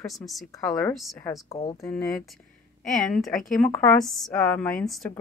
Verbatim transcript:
Christmassy colors. It has gold in it. And I came across uh, my Instagram